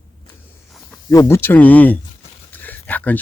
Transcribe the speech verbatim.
요 무청이 약간